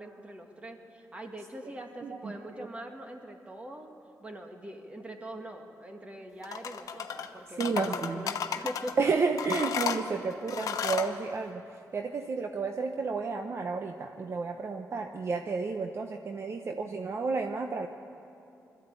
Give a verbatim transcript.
entre los tres. Ay, de hecho sí, hasta si podemos llamarnos entre todos, bueno, entre todos no, entre ya eres nosotros. Sí, no, no, ni se te ocurra, puedo decir algo. Fíjate que sí, lo que voy a hacer es que lo voy a llamar ahorita y le voy a preguntar y ya te digo entonces qué me dice, o si no hago la llamada para